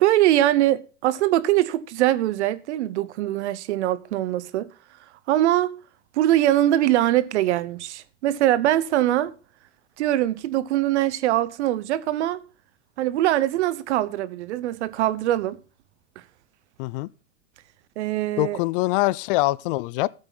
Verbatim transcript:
Böyle yani aslında bakınca çok güzel bir özellik değil mi? Dokunduğun her şeyin altın olması. Ama burada yanında bir lanetle gelmiş. Mesela ben sana diyorum ki dokunduğun her şey altın olacak ama hani bu laneti nasıl kaldırabiliriz? Mesela kaldıralım. Hı hı. Ee, Dokunduğun her şey altın olacak.